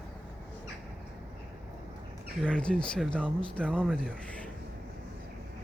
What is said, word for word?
Güvercin sevdamız devam ediyor.